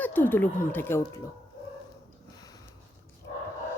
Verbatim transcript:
আর টুলটুলু ঘুম থেকে উঠল।